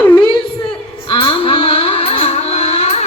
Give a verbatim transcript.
(no speech)